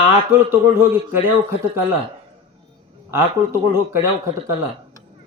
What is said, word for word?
ಆಕಳು ತಗೊಂಡು ಹೋಗಿ ಕಡ್ಯಾವ ಖಟಕಲ್ಲ ಆಕಳು ತಗೊಂಡು ಹೋಗಿ ಕಡ್ಯಾವ ಖಟಕಲ್ಲ